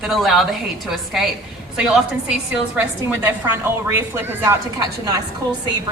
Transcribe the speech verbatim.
that allow the heat to escape. So you'll often see seals resting with their front or rear flippers out to catch a nice cool sea breeze.